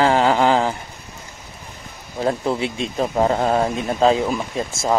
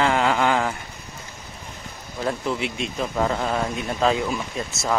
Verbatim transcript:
Uh, walang tubig dito para hindi na tayo umakyat sa